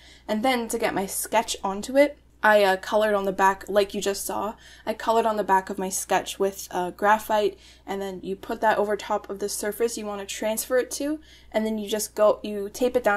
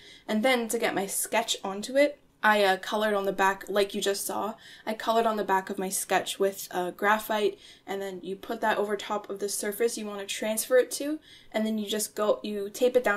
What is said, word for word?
And then to get my sketch onto it, I uh, colored on the back, like you just saw, I colored on the back of my sketch with uh, graphite, and then you put that over top of the surface you want to transfer it to, and then you just go, you tape it down